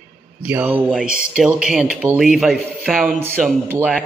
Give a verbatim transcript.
Yo, I still can't believe I found some black